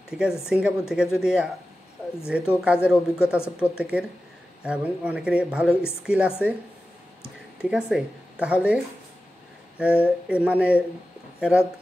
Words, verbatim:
ঠিক আছে। সিঙ্গাপুর থেকে যদি যেহেতু কাজের অভিজ্ঞতা আছে প্রত্যেকের এবং অনেকেরই ভালো স্কিল আছে, ঠিক আছে, তাহলে মানে এরা